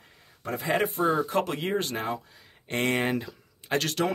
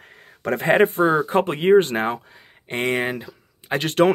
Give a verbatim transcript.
But I've had it for a couple years now, and I just don't